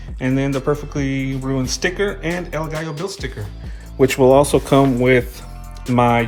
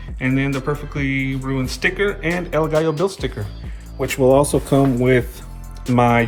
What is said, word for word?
And then the Perfectly Ruined sticker and El Gallo Bill sticker, which will also come with my